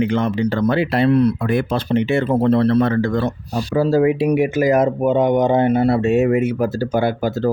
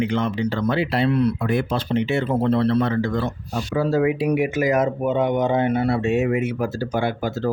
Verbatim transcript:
பண்ணிக்கலாம் அப்படின்ற மாதிரி டைம் அப்படியே பாஸ் பண்ணிக்கிட்டே இருக்கோம் கொஞ்சம் கொஞ்சமாக ரெண்டு பேரும். அப்புறம் இந்த வெயிட்டிங் கேட்டில் யார் போகிறா வரா என்னென்னு அப்படியே வேடிக்கை பார்த்துட்டு பராக் பார்த்துட்டு